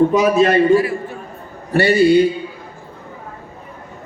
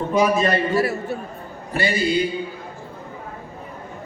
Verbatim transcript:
ఉపాధ్యాయుడు అనేది